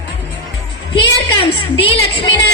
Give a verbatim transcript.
Here comes D. Lakshmi.